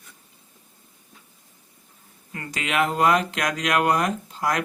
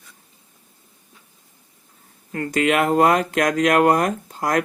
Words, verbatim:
दिया हुआ है, क्या दिया हुआ है, फाइव